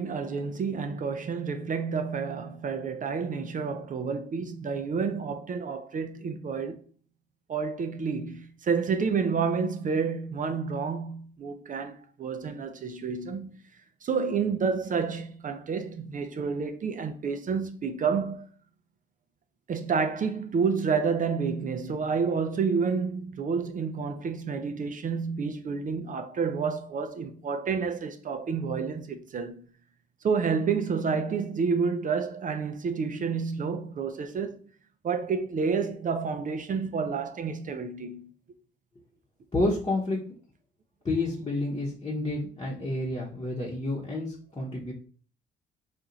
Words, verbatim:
Urgency and caution reflect the fra- fragile nature of global peace. The U N often operates in pol- politically sensitive environments where one wrong move can worsen a situation. So, in the such context, naturality and patience become strategic tools rather than weakness. So I also even roles in conflicts, meditations, peace building after was was important as stopping violence itself. So helping societies rebuild trust and institution is slow processes, but it lays the foundation for lasting stability. Post conflict peace building is indeed an area where the U N's contribute